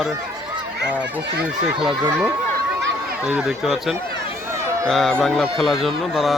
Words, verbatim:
প্রস্তুতি নিচ্ছে খেলার জন্য। এই যে দেখতে পাচ্ছেন ব্যাংলাভ খেলার জন্য তারা